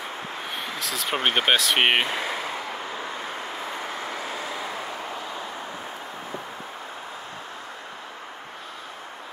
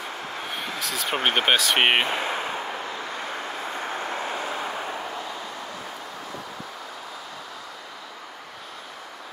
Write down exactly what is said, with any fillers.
This is probably the best view.